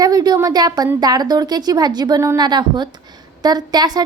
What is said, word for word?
या व्हिडिओमध्ये आपण डाळ दोडक्याची भाजी बनवणार आहोत. तर त्यासाठी